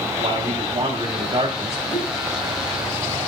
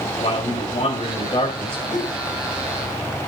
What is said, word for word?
while he was wandering in the darkness.